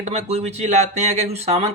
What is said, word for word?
में कोई भी चीज़ लाते हैं, अगर कुछ सामान